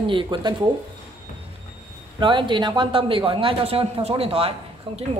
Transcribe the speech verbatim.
nhì quận Tân Phú. Rồi anh chị nào quan tâm thì gọi ngay cho Sơn theo số điện thoại không chín một